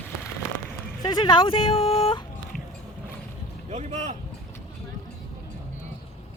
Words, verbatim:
슬슬 나오세요. 여기 봐.